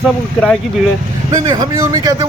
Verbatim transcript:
सब किराए की भीड़ है। नहीं नहीं हम यूँ नहीं कहते।